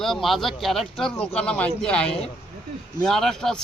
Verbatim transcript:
माझं कॅरेक्टर लोकांना माहिती आहे. महाराष्ट्रात